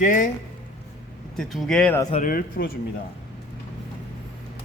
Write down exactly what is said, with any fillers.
개, 밑에 두 개의 나사를 풀어줍니다.